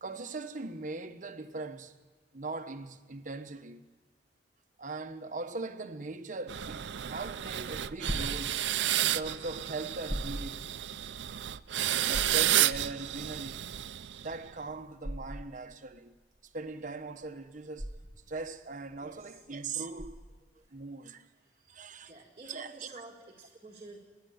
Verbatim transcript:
Consistency made the difference, not in intensity. And also, like the nature, it has played a big role in terms of health and healing, like fresh air and greenery that calmed the mind naturally. Spending time outside reduces stress and also like Yes. improve mood. Yeah, even the short exposure